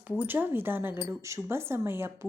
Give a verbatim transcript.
ಪೂಜಾ ವಿಧಾನಗಳು, ಶುಭ ಸಮಯ,